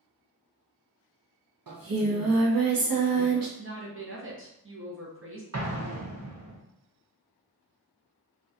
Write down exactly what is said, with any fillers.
You are my sun. Not a bit of it. You overpraised me.